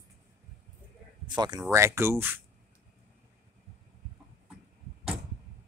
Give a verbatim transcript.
Fucking rat goof.